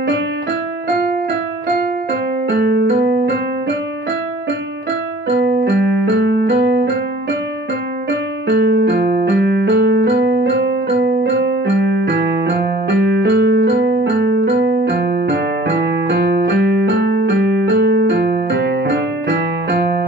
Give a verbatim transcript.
(no speech)